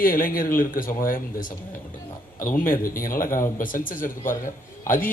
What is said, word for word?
இளைஞர்கள் இருக்க சமுதாயம் இந்த சமுதாயம் மட்டும்தான். அது உண்மை. அது நீங்கள் நல்லா இப்போ சென்சஸ் எடுத்து பாருங்கள். அதிக